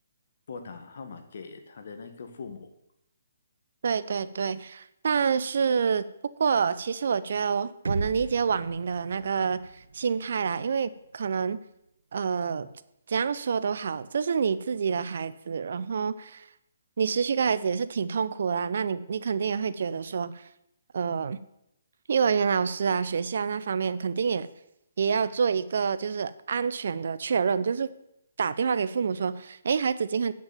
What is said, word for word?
拨打号码给他的那个父母。对对对，但是不过，其实我觉得我我能理解网民的那个心态啦，因为可能呃怎样说都好，这是你自己的孩子，然后你失去个孩子也是挺痛苦的啦，那你你肯定也会觉得说，呃，幼儿园老师啊，学校那方面肯定也也要做一个就是安全的确认，就是打电话给父母说，诶，孩子今天